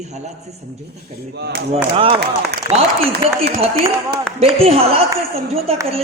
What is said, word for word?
हालात से समझौता कर लेती है। बाप की इज्जत की खातिर बेटी हालात से समझौता कर लेती